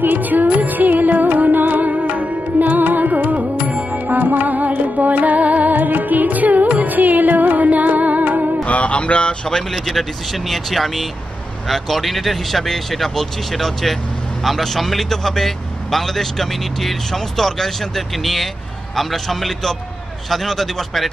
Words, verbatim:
কিছু ছিল না, না গো আমার বলার কিছু ছিল না। আমরা সবাই মিলে যেটা ডিসিশন নিয়েছি, আমি কোঅর্ডিনেটর হিসাবে সেটা বলছি, সেটা হচ্ছে আমরা সম্মিলিতভাবে বাংলাদেশ কমিউনিটির সমস্ত অর্গানাইজেশনদেরকে নিয়ে আমরা সম্মিলিত স্বাধীনতা দিবস প্যারেড